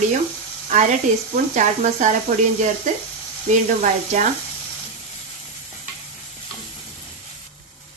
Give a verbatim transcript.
പൊടിയും അര ടീസ്പൂൺ ചാട്ട് മസാലപ്പൊടിയും ചേർത്ത് വീണ്ടും വഴറ്റാം.